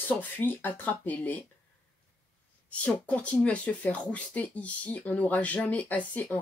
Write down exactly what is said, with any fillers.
s'enfuient, attrapez-les. Si on continue à se faire rouster ici, on n'aura jamais assez en